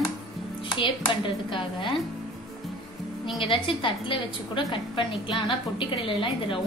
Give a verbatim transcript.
Shape பண்றதுக்காக நீங்க ஏதாச்சும் தட்டுல வச்சு கூட கட் பண்ணிக்கலாம். ஆனா பொட்டி கடையில எல்லாம் இது ரவுண்ட்